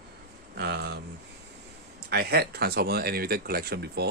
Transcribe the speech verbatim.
um I had Transformer animated collection before